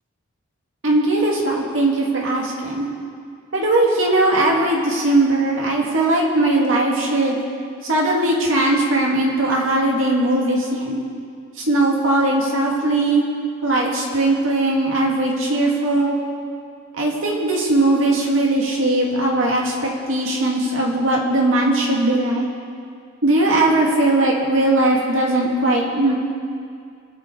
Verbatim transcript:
I'm good as well. Thank you for asking. By the way, you know, every December, I feel like my life should suddenly transform into a holiday movie scene. Snow falling softly, lights twinkling, every cheerful. I think these movies really shape our expectations of what the month should be like. Do you ever feel like real life doesn't quite